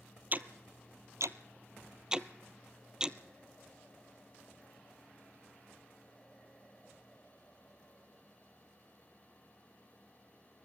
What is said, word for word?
(no speech)